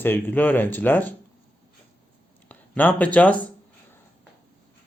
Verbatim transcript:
Sevgili öğrenciler, ne yapacağız?